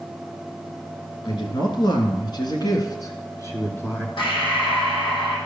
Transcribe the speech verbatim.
I did not learn. It is a gift, she replied.